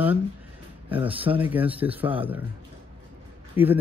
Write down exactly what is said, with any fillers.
son, and a son against his father. Even